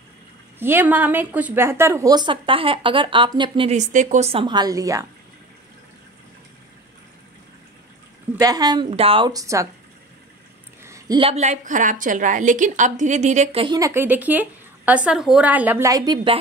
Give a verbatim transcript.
ये माह में कुछ बेहतर हो सकता है अगर आपने अपने रिश्ते को संभाल लिया। वहम, डाउट, शक, लव लाइफ खराब चल रहा है, लेकिन अब धीरे धीरे कहीं ना कहीं देखिए असर हो रहा है। लव लाइफ भी